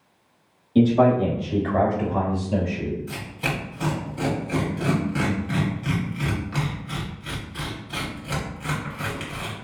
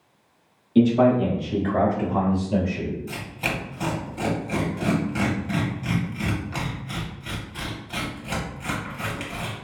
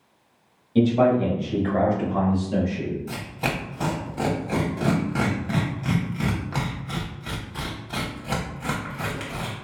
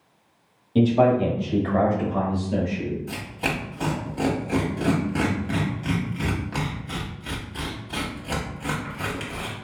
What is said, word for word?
Inch by inch he crouched upon his snowshoe.